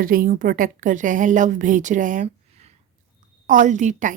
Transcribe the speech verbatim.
रही हूँ, प्रोटेक्ट कर रहे हैं, लव भेज रहे हैं ऑल दी टाइम।